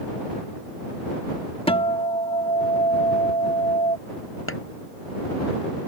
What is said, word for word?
(no speech)